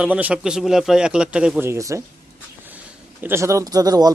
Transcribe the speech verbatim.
তার মানে সবকিছু মিলে প্রায় এক লাখ টাকায় পড়ে গেছে। এটা সাধারণত যাদের ওয়াল